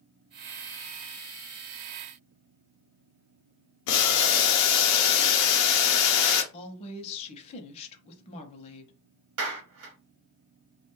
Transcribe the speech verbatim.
Always she finished with marmalade.